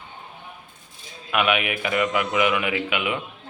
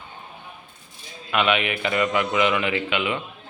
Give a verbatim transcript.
అలాగే కరివేపాకు కూడా రెండు రెక్కలు.